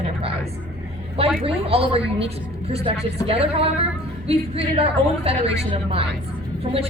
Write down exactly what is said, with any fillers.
enterprise. By bringing all of our unique perspectives together, however, we've created our own federation of minds, from which